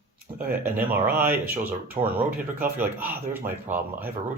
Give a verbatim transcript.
an M R I, it shows a torn rotator cuff. You're like, ah, oh, there's my problem. I have a rotator